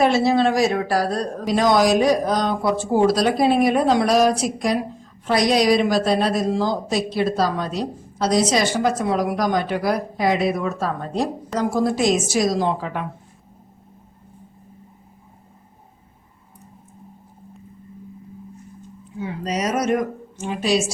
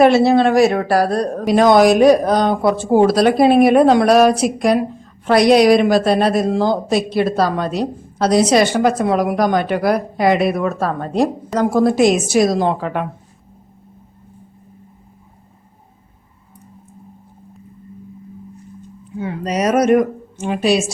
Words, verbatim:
തെളിഞ്ഞങ്ങനെ വരും കേട്ടോ. അത് പിന്നെ ഓയിൽ കുറച്ച് കൂടുതലൊക്കെ ആണെങ്കിൽ നമ്മൾ ചിക്കൻ ഫ്രൈ ആയി വരുമ്പോൾ തന്നെ അതിൽ നിന്ന് തെക്കിയെടുത്താൽ മതി. അതിനുശേഷം പച്ചമുളകും ടൊമാറ്റോ ഒക്കെ ആഡ് ചെയ്ത് കൊടുത്താൽ മതി. നമുക്കൊന്ന് ടേസ്റ്റ് ചെയ്ത് നോക്കട്ടോ. വേറൊരു ടേസ്റ്റ്